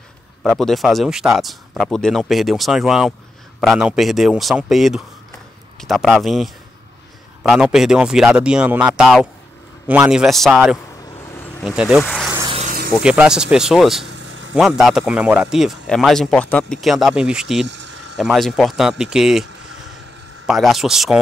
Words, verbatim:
para poder fazer um status, para poder não perder um São João, para não perder um São Pedro, que tá para vir, para não perder uma virada de ano, um Natal, um aniversário, entendeu? Porque para essas pessoas, uma data comemorativa é mais importante do que andar bem vestido, é mais importante do que pagar suas contas.